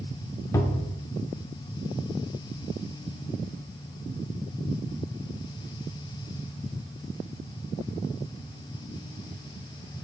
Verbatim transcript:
(no speech)